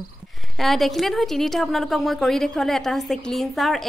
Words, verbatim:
দেখিলে নহয় তিনিটা আপোনালোকক মই কৰি দেখুৱালে এটা আছে ক্লিনজাৰ